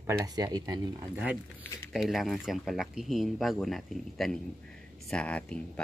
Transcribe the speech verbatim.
pala siya itanim agad. Kailangan siyang palakihin bago natin itanim sa ating